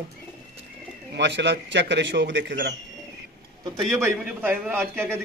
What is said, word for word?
माशाल्लाह चेक करे शौक देखे जरा। तो तैयब भाई मुझे बताएं आज क्या क्या